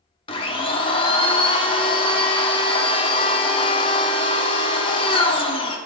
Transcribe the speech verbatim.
(no speech)